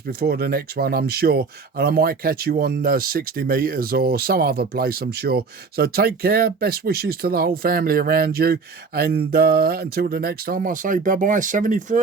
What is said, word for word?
before the next one, I'm sure, and I might catch you on uh, sixty meters or some other place, I'm sure. So take care, best wishes to the whole family around you, and uh, until the next time, I say bye bye seventy-three.